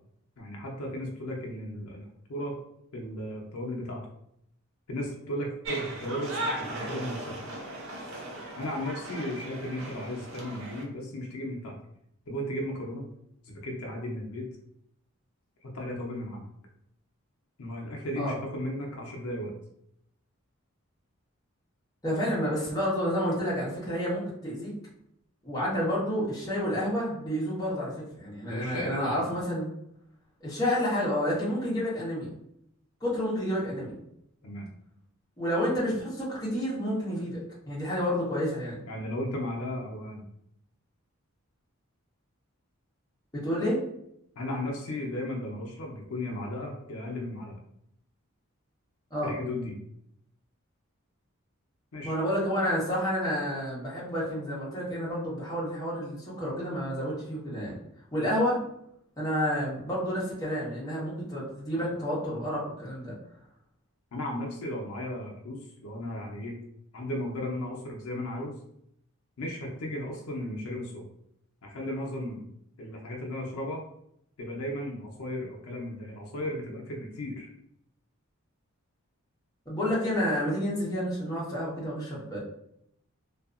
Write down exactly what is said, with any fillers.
يعني حتى في ناس بتقول لك ان الخطوره في التوابل بتاعته. في ناس بتقول لك الخطوره في التوابل مش في التوابل نفسها. انا عن نفسي شايف ان انت لو عايز تعمل يعني بس مش تجيب من بتاعتي، تقول تجيب مكرونه سباكيتي عادي من البيت، تحط عليها توابل من عندك. انما الاكله دي مش اه هتاخد منك عشر دقايق وقت. ده فعلا، ما بس برضه زي ما قلت لك على فكره هي ممكن تاذيك. وعندك برضه الشاي والقهوه بيأذوك برضه على فكره، يعني انا الشاي انا انا حلو. اعرفه مثلا. الشاي اقل حاجه اه، لكن ممكن يجيب لك انيميا. كتر ممكن يجيب لك انيميا. تمام. ولو انت مش بتحط سكر كتير ممكن يفيدك، يعني دي حاجه برضه كويسه يعني. يعني لو انت معلقه او أقل. بتقول ليه؟ انا عن نفسي دايما لما بشرب بيكون يا معلقه يا اقل من معلقه، في اه. الحدود دي. ما انا ماشي. بقول لك، هو انا الصراحه انا بحبه، لكن زي ما قلت لك انا برضه بحاول حوار السكر وكده ما ازودش فيه وكده يعني. والقهوه انا برضه نفس الكلام، لانها ممكن تبقى تجيب لك توتر وارق والكلام ده. انا عن نفسي لو معايا فلوس، لو انا يعني ايه عندي المقدره ان انا اصرف زي ما انا عاوز، مش هتجه اصلا للمشاريب السخنه. هخلي معظم الحاجات اللي انا اشربها تبقى دايما عصاير او كلام من ده. العصاير بتبقى افيد بكتير. طب بقول لك ايه، انا ما تيجي ننزل كده نشرب، نقعد في قهوه كده ونشرب